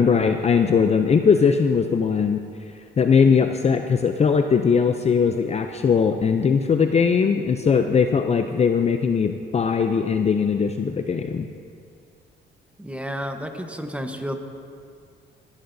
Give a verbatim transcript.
I, I enjoyed them. Inquisition was the one that made me upset because it felt like the D L C was the actual ending for the game, and so they felt like they were making me buy the ending in addition to the game. Yeah, that could sometimes feel